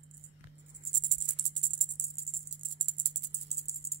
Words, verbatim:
(no speech)